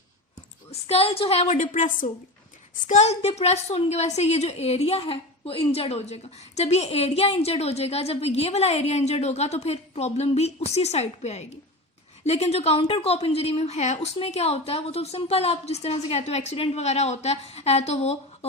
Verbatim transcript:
School जो है वो डिप्रेस होगी। स्कल डिप्रेस होने की वजह से ये जो एरिया है वो इंजर्ड हो जाएगा। जब ये एरिया इंजर्ड हो जाएगा, जब ये वाला एरिया इंजर्ड होगा तो फिर प्रॉब्लम भी उसी साइड पे आएगी। लेकिन जो काउंटर कॉप इंजरी में है उसमें क्या होता है, वो तो सिंपल, आप जिस तरह से कहते हो एक्सीडेंट वगैरह होता है तो वो